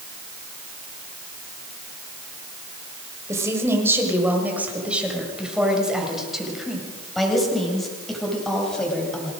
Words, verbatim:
The seasoning should be well mixed with the sugar before it is added to the cream. By this means, it will be all flavored a little.